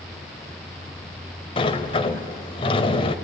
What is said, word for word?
(no speech)